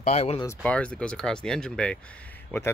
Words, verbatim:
by one of those bars that goes across the engine bay. What that